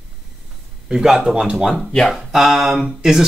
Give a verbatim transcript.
We've got the one-to-one. Yeah. Um, is this